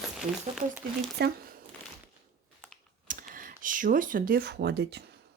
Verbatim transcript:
список, ось дивіться, що сюди входить.